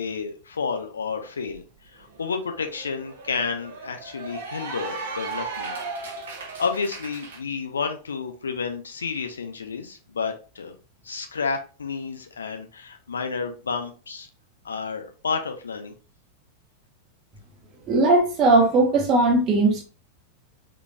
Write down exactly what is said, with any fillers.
they fall or fail. Overprotection can actually hinder development. Obviously, we want to prevent serious injuries, but uh, scrap knees and minor bumps are part of learning. Let's uh, focus on team